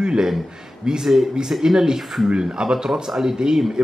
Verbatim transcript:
fühlen, wie sie, wie sie innerlich fühlen, aber trotz alledem